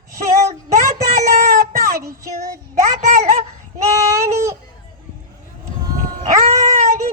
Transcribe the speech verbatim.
శుద్ధతలో పరిశుద్ధతలో నేను